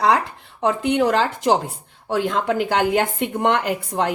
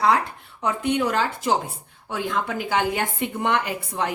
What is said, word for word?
आठ और तीन और आठ चौबीस, और यहाँ पर निकाल लिया सिग्मा एक्स वाई